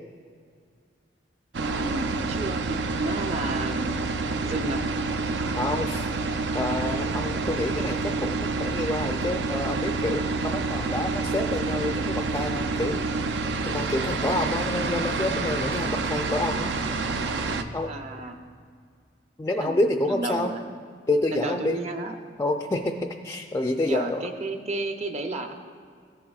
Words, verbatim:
Chưa, nó là dừng lại. Không, à, ông tôi nghĩ cái này chắc cũng phải đi qua rồi chứ. Ờ, ông biết kiểu có mấy con đó nó xếp lên nhau cái bậc thang kiểu con kiểu thành tổ ông á, nên nó xếp lên những cái bậc thang tổ ông á. Ông à, nếu mà không biết thì cũng không sao, tôi tôi dẫn ông đi. Ok. Ừ, vậy tôi giờ cái cái cái cái đấy là